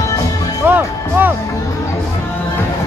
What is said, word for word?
Oh, oh.